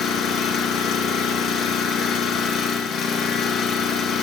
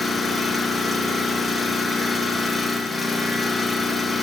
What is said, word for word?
(no speech)